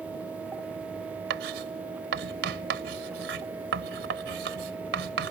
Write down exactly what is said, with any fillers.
(no speech)